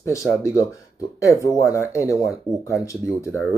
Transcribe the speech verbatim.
special big up to everyone and anyone who contributed.